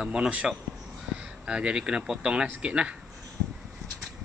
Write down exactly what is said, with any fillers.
monoshock. Uh, jadi kena potong lah sikit lah.